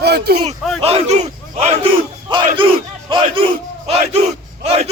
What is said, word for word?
Haydut! Haydut! Haydut! Haydut! Haydut! Haydut! Haydut!